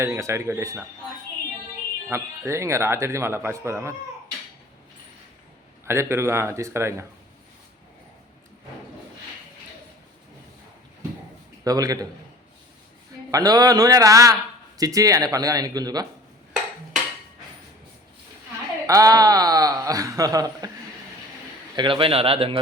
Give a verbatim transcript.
ఇంకా సైడ్కి పెట్టేసిన అదే ఇంకా రాత్రిది మళ్ళీ పసిపోదామా అదే పెరుగు తీసుకురా ఇంకా లోపలికెట్టు పండు నూనె రా చిచ్చి అనే పండుగ నేను గుంజుకో ఎక్కడ పోయినారా దొంగ